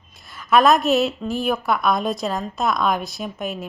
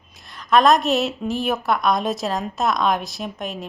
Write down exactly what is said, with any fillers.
అలాగే నీ యొక్క ఆలోచన అంతా ఆ విషయంపై